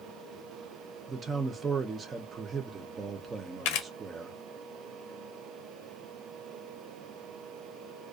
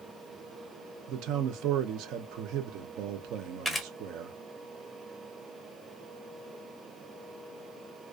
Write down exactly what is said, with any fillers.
The town authorities had prohibited ball playing on the square.